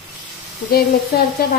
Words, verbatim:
जे मिक्सरच्या